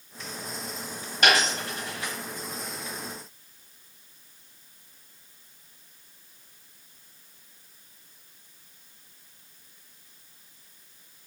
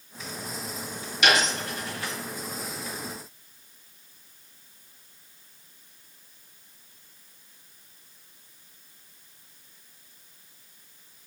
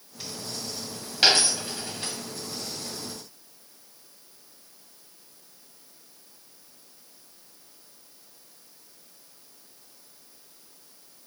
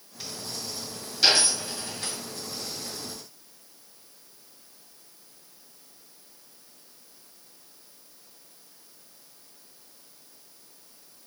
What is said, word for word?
(no speech)